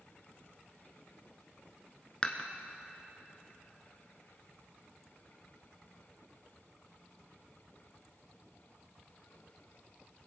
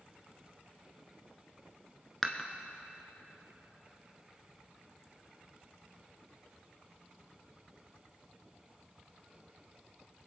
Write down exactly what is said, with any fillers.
(no speech)